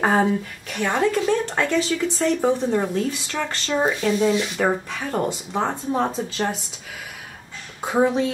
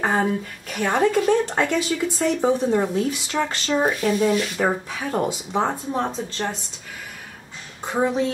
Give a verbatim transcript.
um, chaotic a bit, I guess you could say, both in their leaf structure and then their petals. Lots and lots of just curly